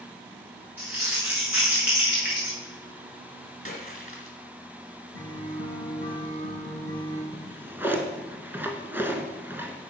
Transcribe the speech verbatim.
(no speech)